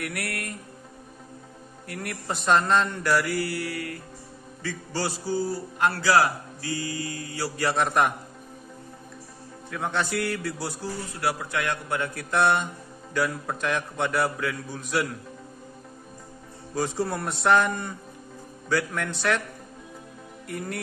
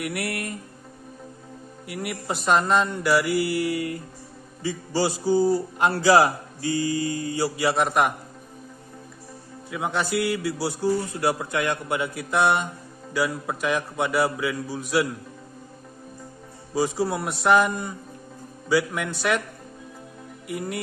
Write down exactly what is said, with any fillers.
Ini ini pesanan dari Big Bosku Angga di Yogyakarta. Terima kasih Big Bosku sudah percaya kepada kita dan percaya kepada brand Bulzen. Bosku memesan Batman set ini.